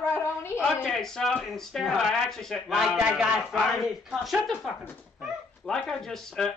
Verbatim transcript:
right on in. Okay, so instead no. I actually said, no, like no, that no, guy no, no. I, his Shut the fuck up. Like I just... Uh,